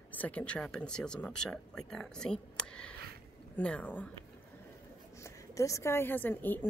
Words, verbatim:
second trap and seals them up shut like that. See? Now, this guy has an eight